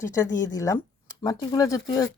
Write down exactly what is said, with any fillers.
মাটিটা দিয়ে দিলাম। মাটিগুলো যদিও